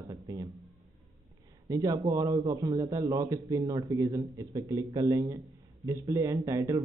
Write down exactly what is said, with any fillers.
सकती हैं। नीचे आपको और एक ऑप्शन मिल जाता है लॉक स्क्रीन नोटिफिकेशन, इस पर क्लिक कर लेंगे। Display and title